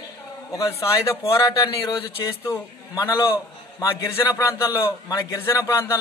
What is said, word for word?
ఒక సాయుధ పోరాటాన్ని ఈరోజు చేస్తూ మనలో మా గిరిజన ప్రాంతంలో మన గిరిజన ప్రాంతంలో